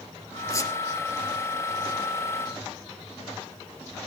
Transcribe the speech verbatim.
(no speech)